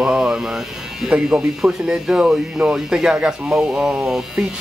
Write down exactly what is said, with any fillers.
Hard, man. You think you're gonna be pushing that jump, or you know, you think y'all got some more uh, features?